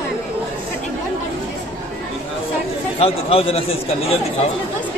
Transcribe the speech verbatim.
दिखाओ दिखाओ जरा से इसका लीवर दिखाओ।